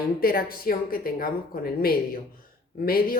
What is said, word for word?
interacción que tengamos con el medio. Medio